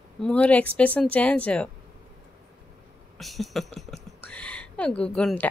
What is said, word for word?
ମୁହଁର expression change ଗୁଗୁନଟା